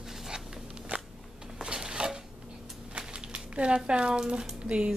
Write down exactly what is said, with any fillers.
Then I found these